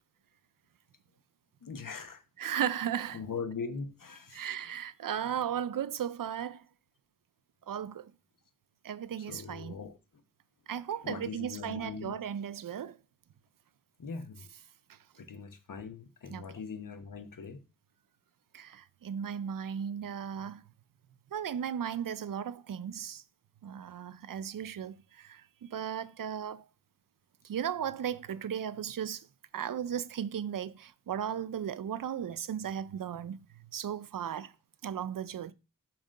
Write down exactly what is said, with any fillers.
Yeah. Board game. Ah, all good so far. All good. Everything is fine. So, I hope what is everything is in fine at your your mind? end as well. Yeah, pretty much fine. And what Okay. is in your mind today? In my mind, uh, well, in my mind, there's a lot of things, uh, as usual. But uh, you know what? Like today, I was just, I was just thinking, like, what all the le- what all lessons I have learned so far along the journey.